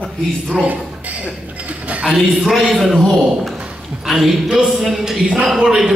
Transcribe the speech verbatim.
He's drunk. And he's driving home. And he doesn't, he's not worried